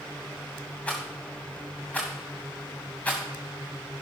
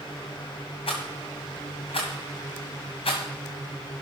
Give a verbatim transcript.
(no speech)